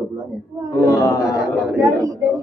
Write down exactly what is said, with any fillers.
bulannya. Wah. Dari dari